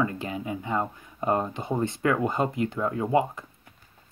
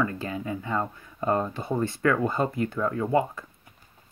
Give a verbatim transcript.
again, and how uh, the Holy Spirit will help you throughout your walk.